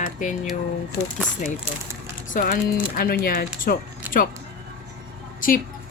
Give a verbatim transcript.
natin yung cookies na ito. So, an ano niya, cho chok chip